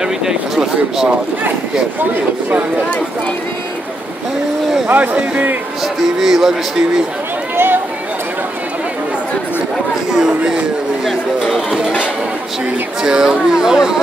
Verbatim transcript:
Every day. That's my favorite song. Yeah. Hi, Stevie. Stevie, love you, Stevie. You really love me. Won't you tell me?